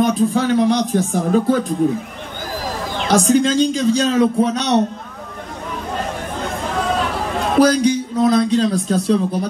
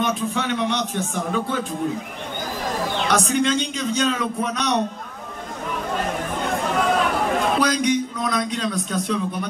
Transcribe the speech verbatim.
Watu fulani mamafia sana, ndio kwetu kule. Asilimia nyingi vijana waliokuwa nao wengi unaona wengine wamesikia sio